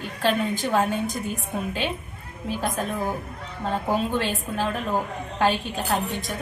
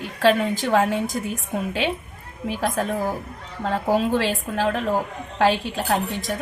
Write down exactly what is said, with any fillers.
ఇక్కడ నుంచి one inch తీసుకుంటే మీకు అసలు మన కొంగు వేసుకున్నా కూడా లో పైకి ఇట్లా కనిపించదు.